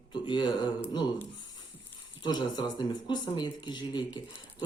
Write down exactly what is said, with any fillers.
ну, тоже с разными вкусами, такие желейки.